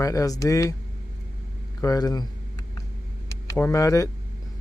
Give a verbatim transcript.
S D. Go ahead and format it.